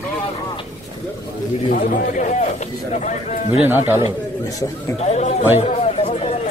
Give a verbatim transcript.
Video is not allowed. Video not allowed. Yes, sir. Why?